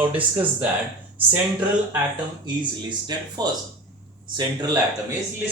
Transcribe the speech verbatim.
Now discuss that central atom is listed first. Central atom is listed.